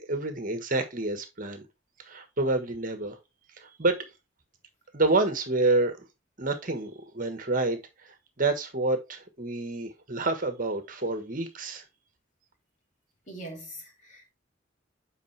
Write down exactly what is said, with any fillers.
everything exactly as planned? Probably never. But the ones where nothing went right, that's what we laugh about for weeks. Yes.